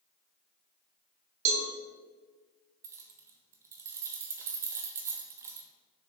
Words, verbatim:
(no speech)